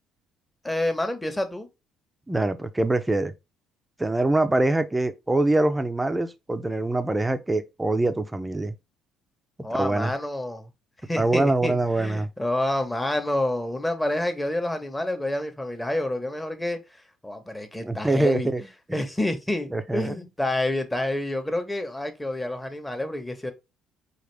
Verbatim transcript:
Eh, mano, empieza tú. Dale, pues, ¿qué prefieres? ¿Tener una pareja que odia a los animales o tener una pareja que odia a tu familia? Está Oh, buena. mano. Está buena, buena, buena. Oh, mano. Una pareja que odia a los animales o que odia a mi familia. Ay, yo creo que mejor que. Oh, pero es que está heavy. Está heavy, está heavy. Yo creo que hay que odiar a los animales porque que si